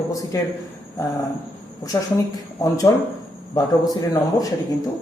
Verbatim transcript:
টপোসিটের প্রশাসনিক অঞ্চল বা টপোসিটের নম্বর সেটি কিন্তু